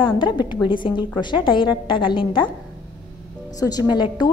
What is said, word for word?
ಅಂದರೆ ಬಿಟ್ಬಿಡಿ single crochet, ಡೈರೆಕ್ಟಾಗಿ ಅಲ್ಲಿಂದ ಸೂಜಿ ಮೇಲೆ ಟೂ